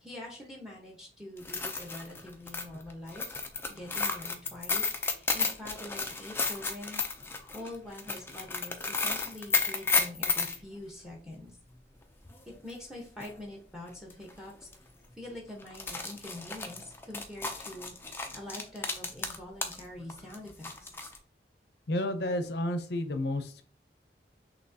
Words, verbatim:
He actually managed to lead a relatively normal life, getting married twice and fathering eight children, all while his body was essentially glitching every few seconds. It makes my five-minute bouts of hiccups feel like a minor inconvenience compared to a lifetime of involuntary sound effects. You know, that is honestly the most